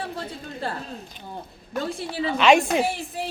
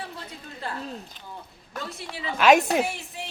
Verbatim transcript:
거지 둘 다. 어. 명신이는 아이스. 세이, 세이.